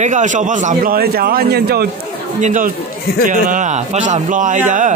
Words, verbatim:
Cái cờ số phát sắm rồi cháu nhân cho nhân cho tiền là phát sắm rồi chứ.